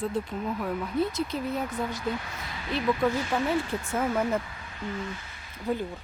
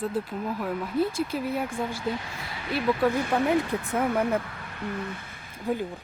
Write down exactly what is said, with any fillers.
За допомогою магнітиків, як завжди. І бокові панельки – це у мене велюр.